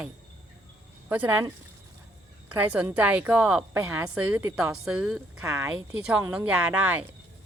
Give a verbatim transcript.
เพราะฉะนั้นใครสนใจก็ไปหาซื้อติดต่อซื้อขายที่ช่องน้องยาได้